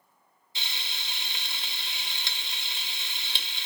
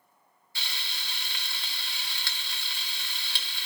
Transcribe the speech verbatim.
(no speech)